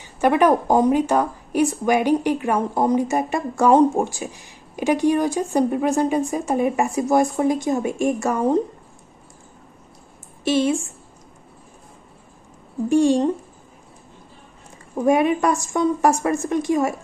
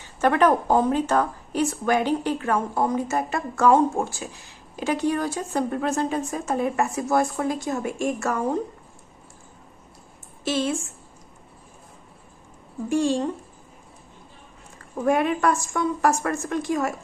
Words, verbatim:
তারপরটা Amrita is wiring A gown, Amrita একটা gown পরছে, এটা কি রয়েছে সিম্পল প্রেজেন্ট টেন্সে, তাহলে প্যাসিভ ভয়েস করলে কি হবে এ গাউন ইজ বিং, ওয়্যার এর পাস্ট ফর্ম পাস্ট পার্টিসিপল কি হয়